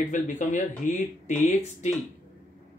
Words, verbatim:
It will become here, he takes tea.